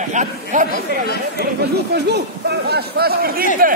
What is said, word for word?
Faz gol, faz gol! Faz, faz, acredita!